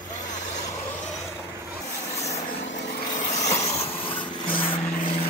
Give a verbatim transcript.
(no speech)